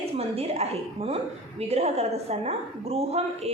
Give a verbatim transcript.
मंदिर आहे, म्हणून विग्रह करत असताना गृहम